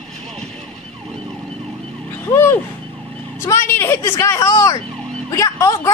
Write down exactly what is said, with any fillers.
Whew. Somebody need to hit this guy hard. We got oh.